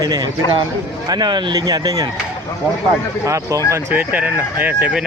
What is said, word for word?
Ini. Ano linya din yan? Pongkan. Ah, Pongkan sweater ano. Ayan, seven